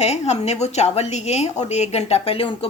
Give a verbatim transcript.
है, हमने वो चावल लिए हैं और एक घंटा पहले उनको